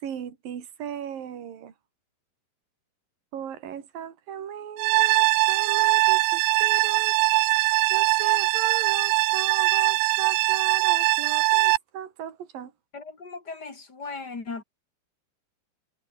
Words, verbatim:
Sí, dice, por esa te miras, me miro y suspiras, yo cierro los ojos, tú aclaras la vista. ¿Te has escuchado? Pero como que me suena.